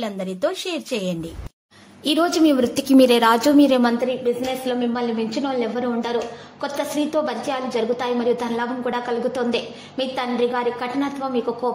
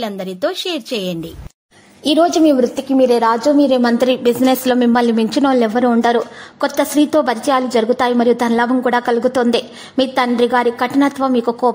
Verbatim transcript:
అందరితో షేర్ చేయండి. ఈ రోజు మీ వృత్తికి మీరే రాజు, మీరే మంత్రి. బిజినెస్ లో మిమ్మల్ని మించిన వాళ్ళు ఎవరు ఉండరు. కొత్త స్త్రీతో పరిచయాలు జరుగుతాయి మరియు ధనలాభం కూడా కలుగుతుంది. మీ తండ్రి గారి కఠినత్వం మీకు